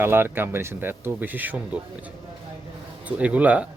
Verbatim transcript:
Colour কম্বিনেশনটা এত বেশি সুন্দর হয়েছে। তো এগুলা